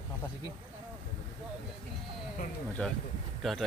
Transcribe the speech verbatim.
Apa sih? Udah, udah ada